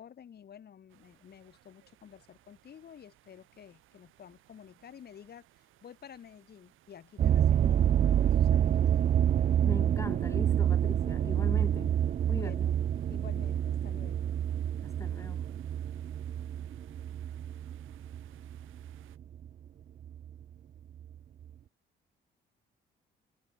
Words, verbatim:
orden y bueno, me, me gustó mucho conversar contigo y espero que, que nos podamos comunicar y me digas, voy para Medellín y aquí te recibiré con los brazos abiertos. Me encanta, listo, Patricia. Igualmente, cuídate. Bueno, igualmente, hasta luego. Hasta luego.